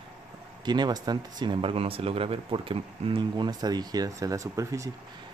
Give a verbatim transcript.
Tiene bastante, sin embargo no se logra ver porque ninguna está dirigida hacia la superficie.